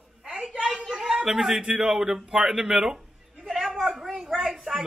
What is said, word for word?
Hey, Jason, you can have Let more. me see Tito with the part in the middle. You can have more green grapes. I